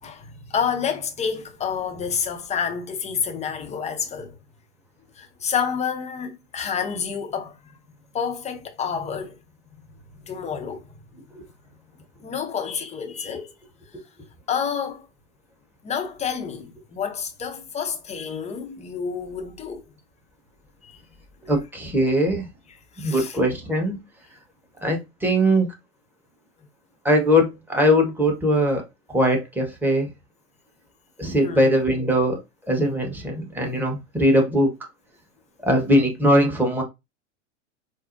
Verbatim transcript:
Uh, let's take uh, this uh, fantasy scenario as well. Someone hands you a perfect hour tomorrow, no consequences. Uh, Now tell me, what's the first thing you would do? Okay, good question. I think I go I would go to a quiet cafe, sit by the window as I mentioned, and you know, read a book I've been ignoring for months.